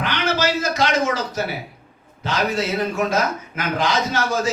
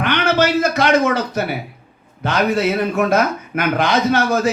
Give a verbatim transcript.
ಪ್ರಾಣ ಭಯದಿಂದ ಕಾಡಿಗೆ ಓಡೋಗ್ತಾನೆ. ದಾವೀದ ಏನು ಅನ್ಕೊಂಡ, ನಾನು ರಾಜನಾಗೋದೆ